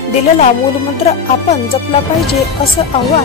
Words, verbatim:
दिलेला मूलमंत्र आपण जपला पाहिजे असं आव्हान